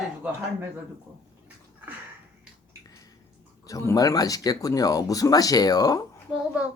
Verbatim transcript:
해주고 할매도 주고. 정말 맛있겠군요. 무슨 맛이에요? 먹어봐.